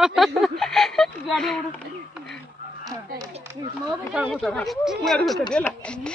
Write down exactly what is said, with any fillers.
गाडी उडत